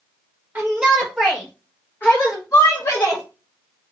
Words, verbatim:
I'm not afraid. I was born for this.